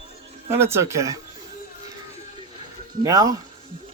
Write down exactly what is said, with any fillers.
But it's okay. Now,